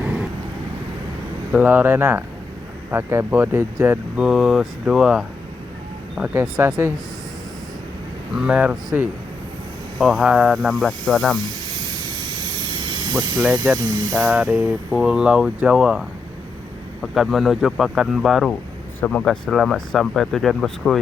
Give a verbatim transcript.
Lorena pakai body Jetbus dua, pakai sasis Mercy O H enam belas dua enam, bus Legend dari Pulau Jawa akan menuju Pekanbaru. Semoga selamat sampai tujuan bosku.